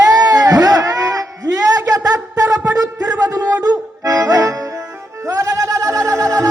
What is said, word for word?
ಹೇಗೆ ತತ್ತರ ಪಡುತ್ತಿರುವುದು ನೋಡು.